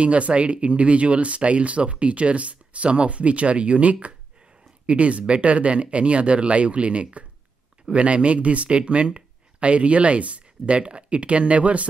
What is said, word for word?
Setting aside individual styles of teachers, some of which are unique, it is better than any other live clinic. When I make this statement, I realize that it can never